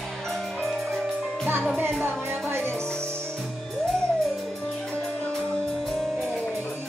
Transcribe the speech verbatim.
バンドメンバーもやばいです。えー、いい